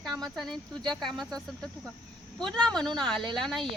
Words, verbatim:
कामाचा नाही, तुझ्या कामाचा असेल तर तू का पुन्हा म्हणून आलेला नाहीये.